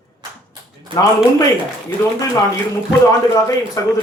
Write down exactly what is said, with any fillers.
நான் உண்மைங்க. இது வந்து நான் முப்பது ஆண்டுகளாக என் சகோதரி